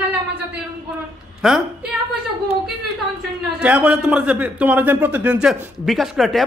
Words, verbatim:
হ্যাঁ, ট্যাব পয়সা তোমার যে তোমার যে প্রত্যেক দিন যে বিকাশ করে ট্যাব